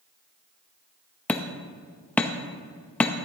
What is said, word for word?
(no speech)